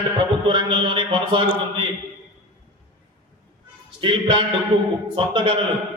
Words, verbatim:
ప్రభుత్వ రంగంలోనే కొనసాగుతుంది. స్టీల్ ప్లాంట్, ఉక్కు, సొంత గనులు